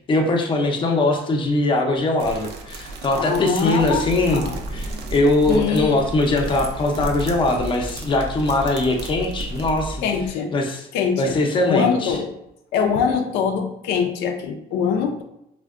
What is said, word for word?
Eu particularmente não gosto de água gelada. Então até piscina, assim, eu uhum. não gosto muito de entrar por causa da água gelada. Mas já que o mar aí é quente, nossa, quente. Vai, quente. vai ser excelente. O ano todo. É o ano todo quente aqui, o ano todo.